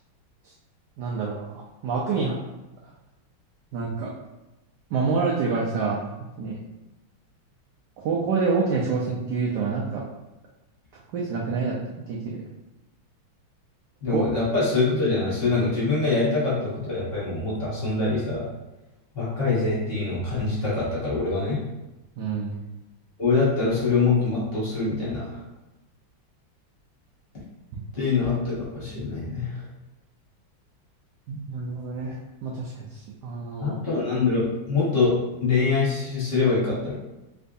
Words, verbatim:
なんだろうな。まあ悪意なんだろうな。なんか、守られてるからさ、ね、高校で大きな挑戦っていうと、なんか、特別なくないだろうって言ってる。でも、やっぱりそういうことじゃない。そういうなんか自分がやりたかったことは、やっぱりもうもっと遊んだりさ、若いぜっていうのを感じたかったから、俺はね。うん。俺だったらそれをもっと全うするみたいな。っていうのあったかもしれないね。なるほどね。まあ確かにし。ああとはなんだろう、もっと恋愛すればよかったの。